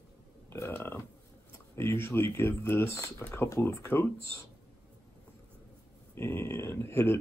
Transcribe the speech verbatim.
Uh, I usually give this a couple of coats and hit it